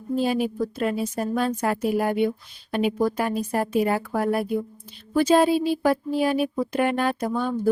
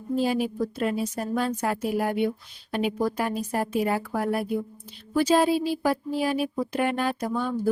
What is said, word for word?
પત્ની અને પુત્રને સન્માન સાથે લાવ્યો અને પોતાની સાથે રાખવા લાગ્યો. પૂજારીની પત્ની અને પુત્રના તમામ